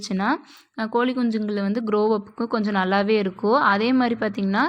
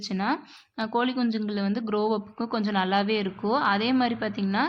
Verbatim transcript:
இருந்துச்சுன்னா கோழி குஞ்சுங்கள் வந்து க்ரோ அப்புக்கு கொஞ்சம் நல்லாவே இருக்கும். அதே மாதிரி பார்த்திங்கன்னா